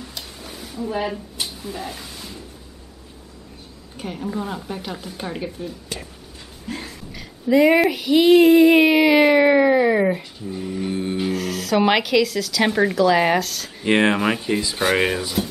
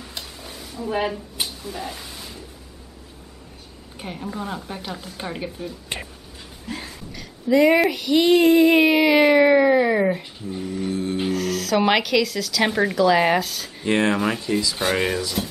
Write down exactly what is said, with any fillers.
I'm glad I'm back. Okay, I'm going out back out to the car to get food. They're here! Ooh. So my case is tempered glass. Yeah, my case probably is.